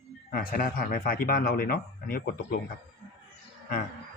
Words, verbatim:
อ่าใช้ได้ผ่าน Wi-Fi ที่บ้านเราเลยเนาะอันนี้ก็กดตกลงครับอ่า